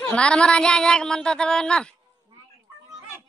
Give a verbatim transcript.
मार मार आजा आजा मन तो तब मार